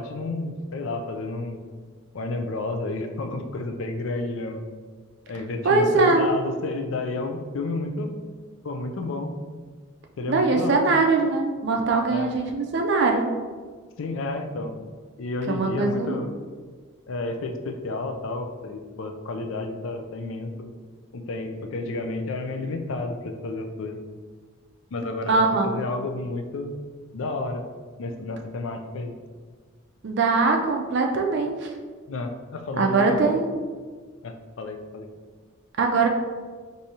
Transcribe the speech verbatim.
acho num, sei lá, fazendo um Warner Bros. Aí, alguma coisa bem grande mesmo. É, investindo Pois é. pesado, seria, daí é um filme muito, pô, muito bom. Seria Não, e muito os da hora. cenários, né? Mortal ganha a É, gente no cenário, sim, é, então. E que hoje é em uma dia é coisa. muito é, efeito especial e tal, e, pô, a qualidade tá, tá imensa. Não tem, porque antigamente era meio limitado pra se fazer as coisas. Mas agora dá pra fazer Aham. algo muito da hora nessa, nessa temática aí. Dá completamente. Não, tá falando Agora de. tem. É, falei, falei. Agora